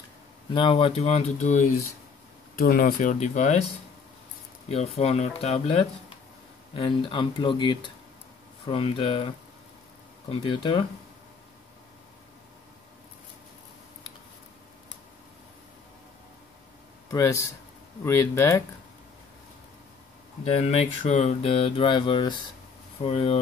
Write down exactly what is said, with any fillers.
Now what you want to do is turn off your device, your phone or tablet, and unplug it from the computer. Press read back, then make sure the drivers for your